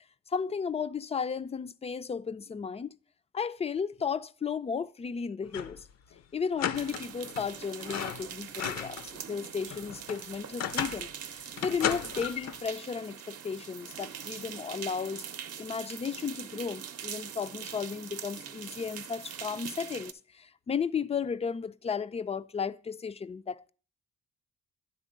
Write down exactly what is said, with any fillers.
Something about the silence and space opens the mind. I feel thoughts flow more freely in the hills. Even ordinary people start journaling or taking photographs. Hill stations give mental freedom. They remove daily pressure and expectations. That freedom allows imagination to grow. Even problem solving becomes easier in such calm settings. Many people return with clarity about life decision that